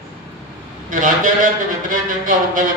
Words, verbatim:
ఈ రాజ్యాంగానికి వ్యతిరేకంగా ఉండాలని